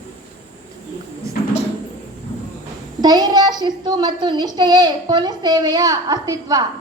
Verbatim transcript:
ಧೈರ್ಯ, ಶಿಸ್ತು ಮತ್ತು ನಿಷ್ಠೆಯೇ ಪೊಲೀಸ್ ಸೇವೆಯ ಅಸ್ತಿತ್ವ.